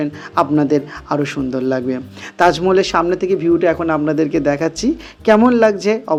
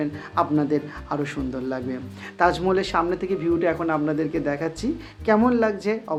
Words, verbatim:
আপনাদের আরও সুন্দর লাগবে। তাজমহলের সামনে থেকে ভিউটা এখন আপনাদেরকে দেখাচ্ছি, কেমন লাগছে